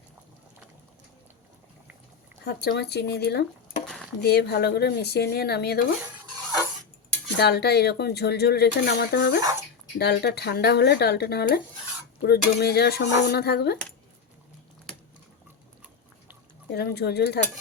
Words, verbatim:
Half চামচ চিনি দিলাম, দিয়ে ভালো করে মিশিয়ে নিয়ে নামিয়ে দেবো। ডালটা এরকম ঝোলঝোল রেখে নামাতে হবে। ডালটা ঠান্ডা হলে ডালটা না হলে পুরো জমে যাওয়ার সম্ভাবনা থাকবে। এরকম ঝোলঝোল থাক